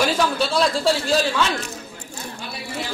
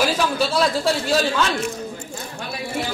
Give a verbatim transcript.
Ini sang betul lah, betul di man.